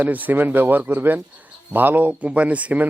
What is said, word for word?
cement ব্যবহার করবেন, ভালো কোম্পানির সিমেন্ট